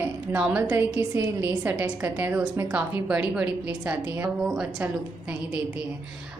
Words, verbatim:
Normal तरीके से less attach करते हैं तो उसमें काफ़ी बड़ी बड़ी प्लेट्स आती है, वो अच्छा लुक नहीं देती है।